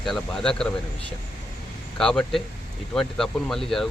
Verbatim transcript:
చాలా బాధాకరమైన విషయం. కాబట్టి ఇటువంటి తప్పులు మళ్ళీ జరగ